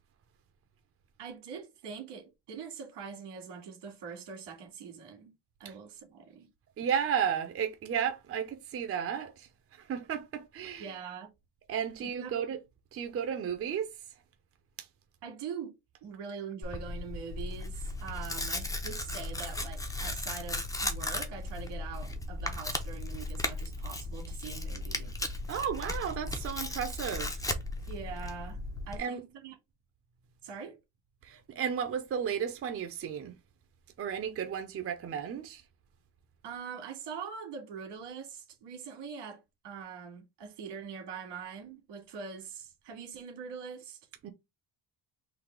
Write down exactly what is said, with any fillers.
I did think it didn't surprise me as much as the first or second season, I will say. Yeah, it, yeah, I could see that. Yeah. And do you go to do you go to movies? I do really enjoy going to movies. Um, I just say that, like, outside of work, I try to get out of the house during the week as much as possible to see a movie. Oh, wow, that's so impressive. Yeah, I and, think that... Sorry? And what was the latest one you've seen? Or any good ones you recommend? Um, I saw The Brutalist recently at um, a theater nearby mine, which was... Have you seen The Brutalist?